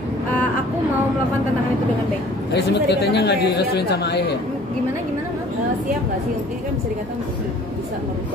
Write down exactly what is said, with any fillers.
uh, aku mau melakukan tantangan itu dengan baik. Tadi sempat katanya nggak direstuin sama ayah ya? Gimana gimana mas? Uh, siap nggak sih? Ini kan bisa dikatakan bisa merubah